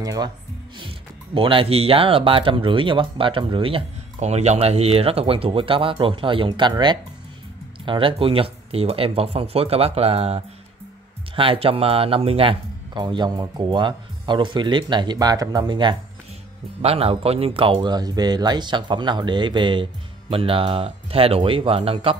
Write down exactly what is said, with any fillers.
nha các bác. Bộ này thì giá là ba trăm rưỡi nha bác, ba trăm rưỡi nha. Còn dòng này thì rất là quen thuộc với các bác rồi, đó là dòng Canret. Canret của Nhật thì em vẫn phân phối các bác là hai trăm năm mươi ngàn. Còn dòng của Auto-Philips này thì ba trăm năm mươi ngàn. Bác nào có nhu cầu về lấy sản phẩm nào để về mình uh, thay đổi và nâng cấp